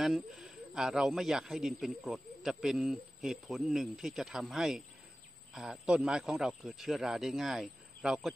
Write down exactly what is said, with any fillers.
นั้นเราไม่อยากให้ดินเป็นกรดจะเป็นเหตุผลหนึ่งที่จะทำให้ต้นไม้ของเราเกิดเชื้อราได้ง่ายเราก็